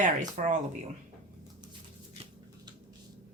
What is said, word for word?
Berries for all of you.